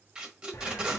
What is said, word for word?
(no speech)